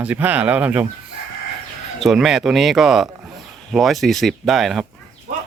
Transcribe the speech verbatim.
สิบห้าแล้วท่านผู้ชมส่วนแม่ตัวนี้ก็ร้อยสี่สิบได้นะครับ